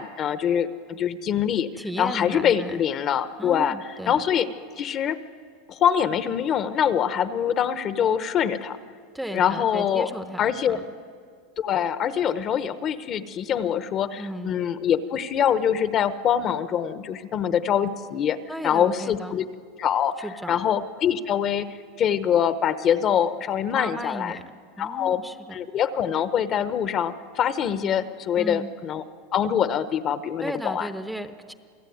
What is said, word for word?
呃，就是就是经历，体然后还是被验一下，对，淋了，对。嗯，对。然后所以其实慌也没什么用，那我还不如当时就顺着它。对，然然后接受它，后而且嗯。对，而且有的时候也会去提醒我说，嗯。嗯，也不需要就是在慌忙中就是那么地着急，然后对的对的，四处地去找，去找。然后可以稍微这个把节奏稍微慢慢下来。一点，然后，嗯，是嗯，的。也可能会在路上发现一些所谓的嗯。可能帮助我的地方，比如说那对个保安。的对的，这也